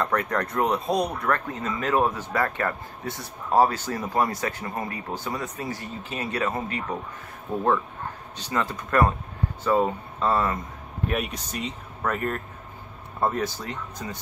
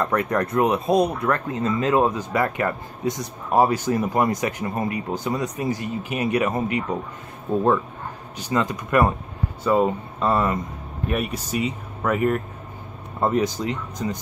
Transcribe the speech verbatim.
right there. I drilled a hole directly in the middle of this back cap. This is obviously in the plumbing section of Home Depot. Some of the things that you can get at Home Depot will work, just not the propellant. So um, yeah, you can see right here, obviously it's in the